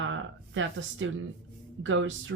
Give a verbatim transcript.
uh, that the student goes through